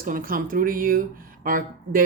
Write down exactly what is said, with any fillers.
going to come through to you, or there